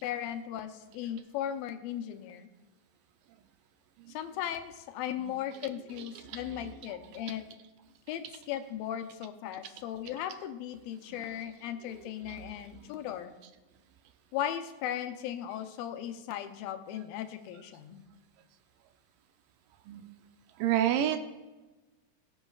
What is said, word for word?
parent was a former engineer. Sometimes I'm more confused than my kid, and kids get bored so fast. So you have to be teacher, entertainer, and tutor. Why is parenting also a side job in education? Right?